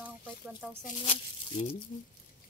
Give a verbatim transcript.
Kahit one thousand lang. Mm-hmm.